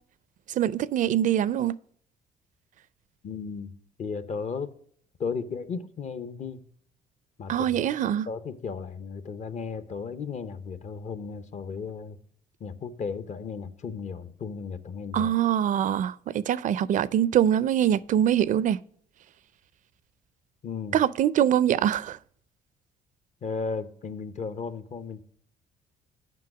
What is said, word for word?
Sao mình thích nghe indie lắm luôn? Ừ. Thì tớ tớ thì cái ít khi nghe indie, mà tớ Ồ vậy á hả? tớ thì chiều lại thực ra nghe tớ ít nghe nhạc Việt hơn hơn so với ờ, nhạc quốc tế. Tớ hay nghe nhạc Trung nhiều, Trung nhưng Nhật tớ nghe Ồ, nhiều. vậy chắc phải học giỏi tiếng Trung lắm mới nghe nhạc Trung mới hiểu nè. Ừ. Có học tiếng Trung không vợ? Ờ, mình bình thường thôi, mình không mình